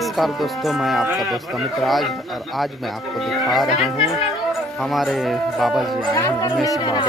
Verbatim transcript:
नमस्कार दोस्तों, मैं आपका दोस्त अमित राज और आज मैं आपको दिखा रहा हूँ हमारे बाबा जी आए हैं उमेश बाबा।